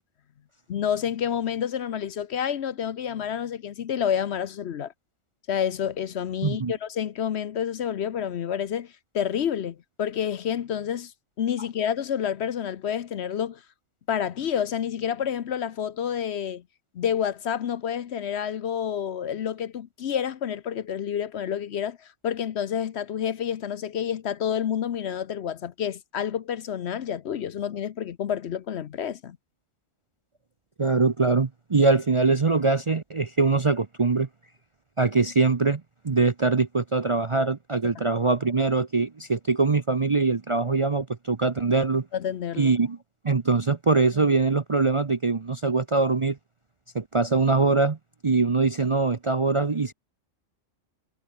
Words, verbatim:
No sé en qué momento se normalizó que, ay, no tengo que llamar a no sé quién cita y la voy a llamar a su celular. O sea, eso, eso a mí, yo Ujú. no sé en qué momento eso se volvió, pero a mí me parece terrible, porque es que entonces ni siquiera tu celular personal puedes tenerlo para ti. O sea, ni siquiera, por ejemplo, la foto de, de WhatsApp no puedes tener algo, lo que tú quieras poner, porque tú eres libre de poner lo que quieras, porque entonces está tu jefe y está no sé qué, y está todo el mundo mirándote el WhatsApp, que es algo personal ya tuyo. Eso no tienes por qué compartirlo con la empresa. Claro, claro. Y al final eso lo que hace es que uno se acostumbre a que siempre debe estar dispuesto a trabajar, a que el trabajo va primero, a que si estoy con mi familia y el trabajo llama, pues toca atenderlo. Atenderlo. Y entonces por eso vienen los problemas de que uno se acuesta a dormir, se pasa unas horas y uno dice, no, estas horas y